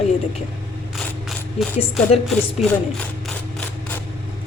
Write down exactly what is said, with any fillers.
ये देखिए ये किस कदर क्रिस्पी बने।